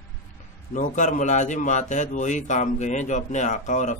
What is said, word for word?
नौकर मुलाजिम मातहत वही काम के हैं जो अपने आका और